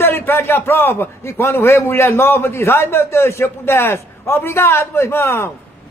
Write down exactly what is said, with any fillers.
Ele pede a prova e quando vê mulher nova diz, ai meu Deus, se eu pudesse. Obrigado, meu irmão.